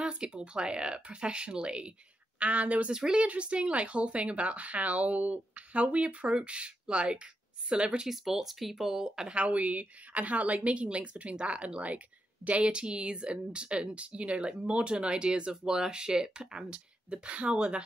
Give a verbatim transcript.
basketball player professionally. And there was this really interesting like whole thing about how how we approach like celebrity sports people and how we and how like making links between that and like deities and and you know like modern ideas of worship and the power that